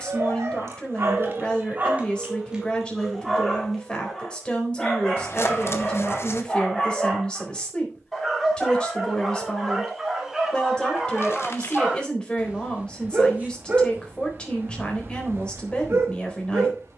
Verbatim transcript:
This morning, Doctor Lambert rather enviously congratulated the boy on the fact that stones and roots evidently do not interfere with the soundness of his sleep, to which the boy responded, "Well, Doctor, you see it isn't very long since I used to take fourteen china animals to bed with me every night,